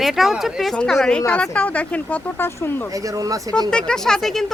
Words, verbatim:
এটা হচ্ছে paste colour, এই কালারটাও দেখেন কতটা সুন্দর। প্রত্যেকটার সাথে কিন্তু